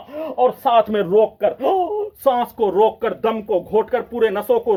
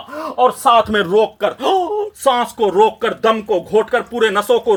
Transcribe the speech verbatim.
और साथ में रोककर, सांस को रोककर, दम को घोटकर, पूरे नसों को